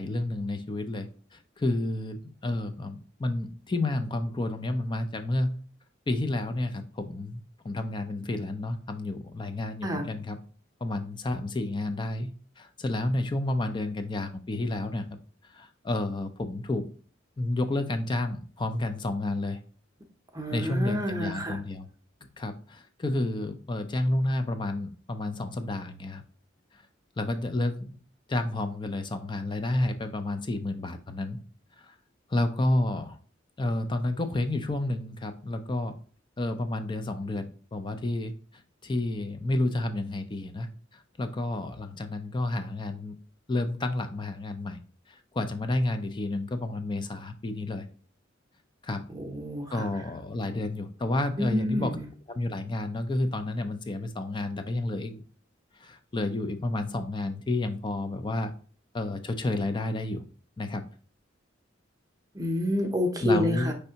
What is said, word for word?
อีกเรื่องหนึ่งในชีวิตเลย คือ เอ่อ มัน ที่มาของความกลัวตรงเนี้ยมันมาจากเมื่อปีที่แล้วเนี่ยครับ ผม ผมทำงานเป็น Freelance เนาะ ทำอยู่หลายงานอคยู่่เหมือนกัะ นครับ ประมาณ สามสี่ งานได้ เสร็จแล้วในช่วงประมาณเดือนกันยาของปีที่แล้วเนี่ยครับ เอ่อ ผมถูก อืม ยกเลิกการจ้างพร้อมกัน สอง งานเลย อา ในช่วงเดือนกันยาคเด่ือนเดีะ ยว ค ครับ ก็คือ เอ่อ แจ้งล่วงหน้าประมาณ ประมาณ สอง สัปดาห์ อย่างเงี้ยครับ แล้วก็จะเลิกจ้างพร้อมกันเลย สอง งาน รายได้หายไปประมาณ สี่หมื่น บาทตอนนั้น แล้วก็ เอ่อ ตอนนั้นก็เคว้งอยู่ช่วงหนึ่งครับ แล้วก็ เอ่อ ประมาณ เดือน สอง เดือนแบบว่าที่ ที่ไม่รู้จะทำยังไงดีนะ แล้วก็หลังจากนั้นก็หางาน เริ่มตั้งหลักมาหางานใหม่ กว่าจะมาได้งานอีกทีหนึ่งก็ประมาณเมษาปีนี้เลย ครับ โอ้ กค็่ะ หลายเดือนอยู่ แต่ว่า อืเอ่อ อย่างที่บอกม ทำอยู่หลายงานเนาะ ก็คือตอนนั้นเนี่ยมันเสียไป สอง งาน แต่ก็ยังเหลืออีก เหลืออยู่อีกประมาณ สอง งานที่ยังพอแบบว่า เอ่อ ชดเชยรายได้ได้อยู่นะครับ อืม โอเคแล้ว เลยค่ะ